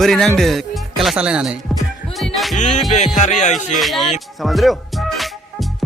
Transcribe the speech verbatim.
बोरै नांदो क्लास सालायनानै? बेखारि आइसे सामान्द्रिव